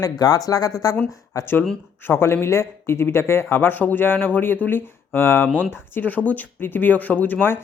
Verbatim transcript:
গাছ লাগাতে থাকুন। আর চলুন সকলে মিলে পৃথিবীটাকে আবার সবুজায়নে ভরিয়ে তুলি। মন থাক চিরসবুজ, পৃথিবী হোক সবুজময়।